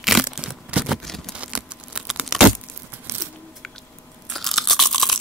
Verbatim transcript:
(no speech)